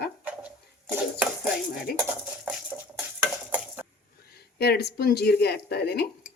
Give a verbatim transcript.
ಇದು ಫ್ರೈ ಮಾಡಿ ಎರಡು ಸ್ಪೂನ್ ಜೀರಿಗೆ ಹಾಕ್ತಾ ಇದ್ದೀನಿ.